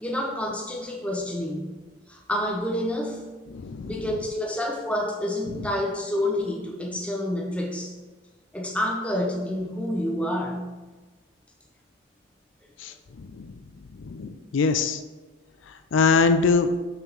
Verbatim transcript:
You're not constantly questioning, am I good enough? Because your self worth isn't tied solely to external metrics, it's anchored in who you are. Yes, and uh,